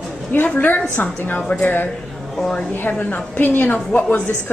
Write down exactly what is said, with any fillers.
you have learned something over there, or you have an opinion of what was discussed